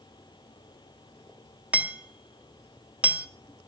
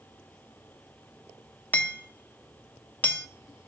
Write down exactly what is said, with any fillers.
(no speech)